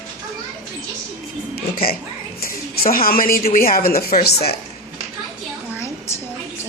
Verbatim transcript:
Okay. So how many do we have in the first set?